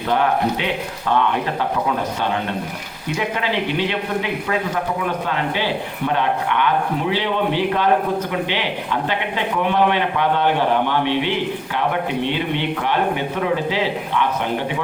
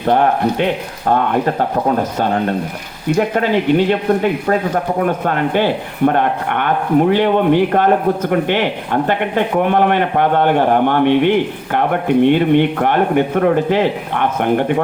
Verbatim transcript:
అంటే అయితే తప్పకుండా వస్తానండి అంది. ఇది ఎక్కడ నీకు ఇన్ని చెప్తుంటే ఇప్పుడైతే తప్పకుండా వస్తానంటే మరి ఆ ముళ్ళేవో మీ కాలుకు గుచ్చుకుంటే అంతకంటే కోమలమైన పాదాలుగా రామా మీవి, కాబట్టి మీరు మీ కాలుకు నెత్తురొడితే ఆ సంగతి